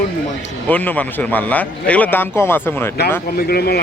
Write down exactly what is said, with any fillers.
অন্য মানুষের মাল না, এগুলোর দাম কম আছে মনে হয় না?